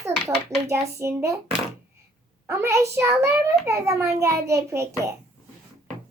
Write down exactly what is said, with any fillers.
da toplayacağız şimdi. Ama eşyalarımız ne zaman gelecek peki?